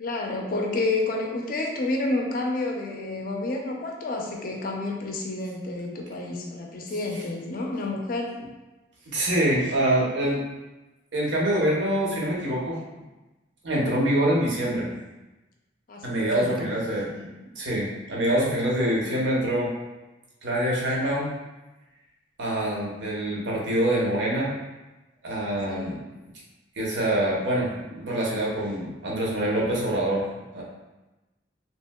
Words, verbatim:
Claro, porque con, ustedes tuvieron un cambio de gobierno. ¿Cuánto hace que cambió el presidente de tu país? O la presidenta, ¿no? Una mujer. Sí, ah, el, el cambio de gobierno, si no me equivoco, entró en vigor en diciembre, a Hace mediados o poquito. finales de, sí, a mediados o finales de diciembre entró Claudia Sheinbaum, ah, del partido de Morena, ah, Sí. que es, ah, bueno, relacionado con Andrés Manuel López Obrador. Ah,